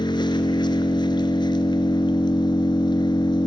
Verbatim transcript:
(no speech)